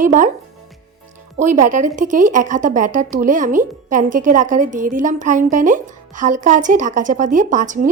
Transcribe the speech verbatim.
এবার ওই ব্যাটারের থেকেই এক হাতা ব্যাটার তুলে আমি প্যানকেকের আকারে দিয়ে দিলাম ফ্রাইং প্যানে। হালকা আছে ঢাকা চাপা দিয়ে পাঁচ মিনিট